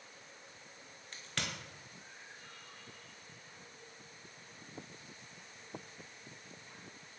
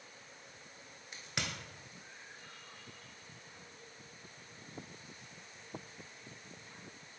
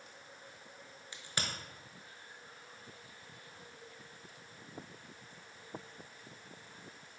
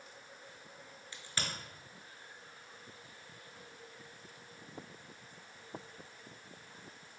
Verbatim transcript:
(no speech)